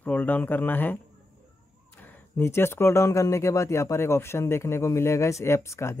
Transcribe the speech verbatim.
Scroll down करना है। नीचे स्क्रॉल डाउन करने के बाद यहाँ पर एक ऑप्शन देखने को मिलेगा इस ऐप्स का,